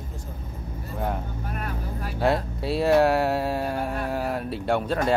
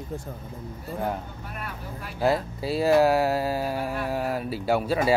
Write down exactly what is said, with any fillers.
Cơ sở. Vâng. Đấy, cái uh, đỉnh đồng rất là đẹp.